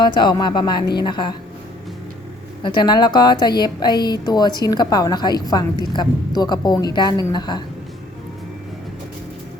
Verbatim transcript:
ก็จะออกมาประมาณนี้นะคะหลังจากนั้นเราก็จะเย็บไอตัวชิ้นกระเป๋านะคะอีกฝั่งติดกับตัวกระโปรงอีกด้านหนึ่งนะคะ